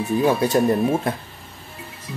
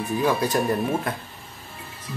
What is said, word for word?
dính vào cái chân đèn mút này.